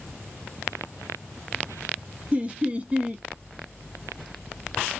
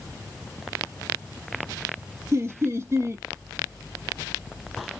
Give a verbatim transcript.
Hee hee hee.